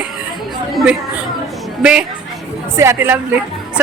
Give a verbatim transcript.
Be, be, si Ate Lovely.